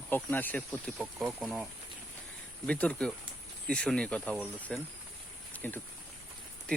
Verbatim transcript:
হোক না সে প্রতিপক্ষ, কোনো বিতর্ক ইস্যু নিয়ে কথা বলতেছেন, কিন্তু